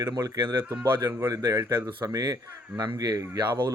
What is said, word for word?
ಗಿಡಮೂಲಿಕೆ ಅಂದರೆ ತುಂಬ ಜನಗಳಿಂದ ಹೇಳ್ತಾ ಇದ್ರು ಸ್ವಾಮಿ, ನಮಗೆ ಯಾವಾಗಲೂ